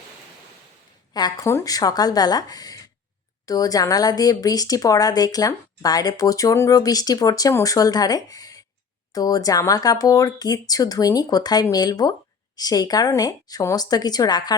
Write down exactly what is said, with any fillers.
এখন সকালবেলা তো জানালা দিয়ে বৃষ্টি পড়া দেখলাম, বাইরে প্রচণ্ড বৃষ্টি পড়ছে মুষলধারে। তো জামা কাপড় কিচ্ছু ধুইনি, কোথায় মেলবো, সেই কারণে সমস্ত কিছু রাখার